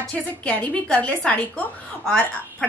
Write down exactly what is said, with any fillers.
अच्छे से कैरी भी कर ले साड़ी को और